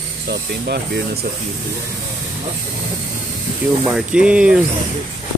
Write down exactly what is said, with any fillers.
Só tem barbeiro nessa pista. E o Marquinhos.